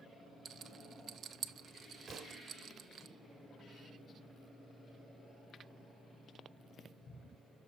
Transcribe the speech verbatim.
(no speech)